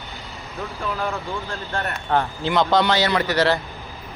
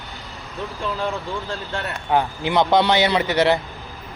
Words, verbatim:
ದುಡ್ಡು ತಗೊಂಡವರು ದೂರದಲ್ಲಿದ್ದಾರೆ. ನಿಮ್ಮ ಅಪ್ಪ ಅಮ್ಮ ಏನು ಮಾಡ್ತಿದ್ದಾರೆ?